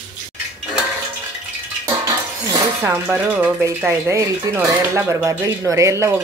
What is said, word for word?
ಸಾಂಬಾರು ಬೇಯ್ತಾ ಇದೆ. ಈ ರೀತಿ ನೊರೆ ಎಲ್ಲ ಬರಬಾರ್ದು. ಇದು ನೊರೆ ಎಲ್ಲ